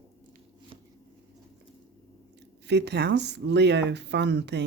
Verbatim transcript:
Fifth house, Leo fun thing.